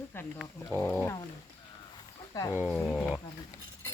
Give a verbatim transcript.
กันดอกโอ้โอ้